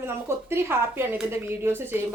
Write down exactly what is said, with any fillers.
നമുക്ക് ഒത്തിരി ഹാപ്പിയാണ് ഇതിൻ്റെ വീഡിയോസ് ചെയ്യുമ്പോൾ.